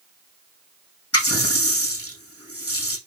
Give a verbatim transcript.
(no speech)